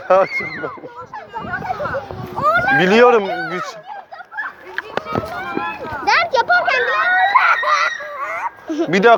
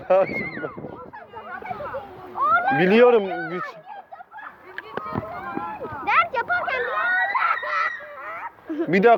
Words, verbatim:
Biliyorum güç. Dert yaparken bir dakika.